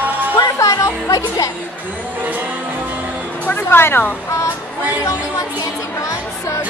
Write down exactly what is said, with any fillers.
Quarterfinal, Mike and Jay. Quarterfinal. So, um, we're the only ones dancing run, so